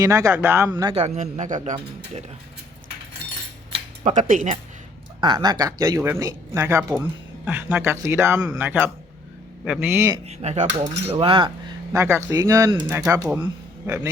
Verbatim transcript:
มีหน้ากากดำหน้ากากเงินหน้ากากดำเดี๋ยวปกติเนี่ยอ่าหน้ากากจะอยู่แบบนี้นะครับผมอ่ะหน้ากากสีดำนะครับแบบนี้นะครับผมหรือว่าหน้ากากสีเงินนะครับผมแบบนี้